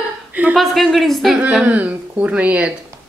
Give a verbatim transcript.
Hoppas kan gå in stekta. Mm, kurna jed.